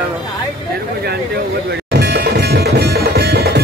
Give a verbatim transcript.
मेरे को जानते हो बहुत